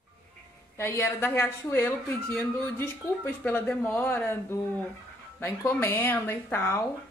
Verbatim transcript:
E aí era da Riachuelo pedindo desculpas pela demora do, da encomenda e tal.